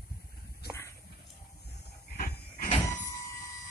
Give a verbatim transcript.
(no speech)